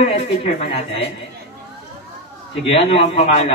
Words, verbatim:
S K chairman natin. Sige, ano ang pangalan?